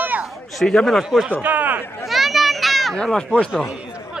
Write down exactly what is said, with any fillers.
Sí, ya me lo has puesto. No, no, no. Ya lo has puesto.